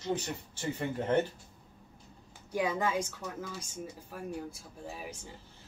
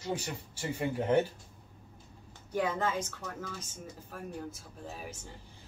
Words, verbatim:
exclusive two finger head. Yeah, and that is quite nice and a bit of foamy on top of there, isn't it?